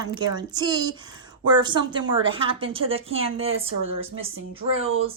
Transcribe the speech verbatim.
guarantee, where if something were to happen to the canvas or there's missing drills,